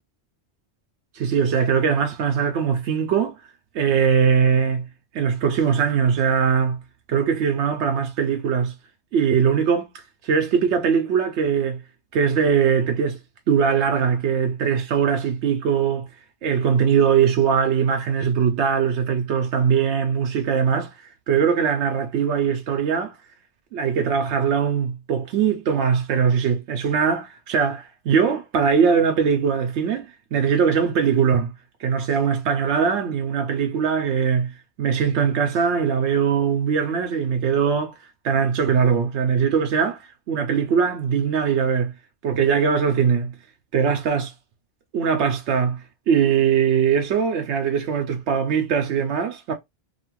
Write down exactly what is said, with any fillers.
Sí, sí, o sea, creo que además van a sacar como cinco eh, en los próximos años. O sea, creo que firmaron para más películas. Y lo único, si es típica película que, que es de, que tienes dura larga, que tres horas y pico, el contenido visual y imágenes brutal, los efectos también, música y demás. Pero yo creo que la narrativa y historia hay que trabajarla un poquito más, pero sí, sí, es una... O sea, yo para ir a ver una película de cine necesito que sea un peliculón, que no sea una españolada ni una película que me siento en casa y la veo un viernes y me quedo tan ancho que largo. O sea, necesito que sea una película digna de ir a ver, porque ya que vas al cine, te gastas una pasta y eso, y al final te tienes que comer tus palomitas y demás.